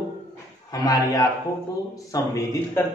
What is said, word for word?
हमारी आंखों को संवेदित करती